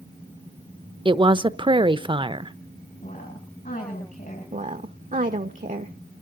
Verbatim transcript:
It was a prairie fire. Well, I don't care. Well, I don't care.